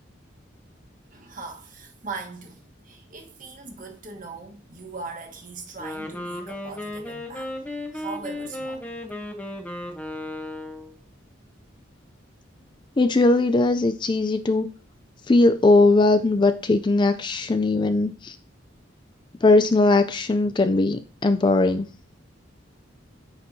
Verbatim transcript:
Ha, mine too. It feels good to know you are at least trying to leave a positive impact, however small. It really does. It's easy to feel overwhelmed, but taking action, even personal action, can be empowering.